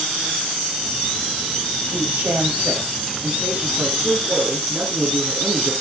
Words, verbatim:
Please stand check. In case you so truthfully, nothing will do her any good